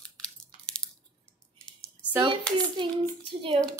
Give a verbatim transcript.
So, a few things to do.